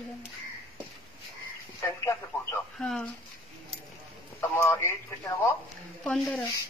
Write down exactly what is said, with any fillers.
Saint class ରେ ପଢୁଛ? ହଁ। ତମ ଏଜ୍ କେତେ ହବ? ପନ୍ଦର।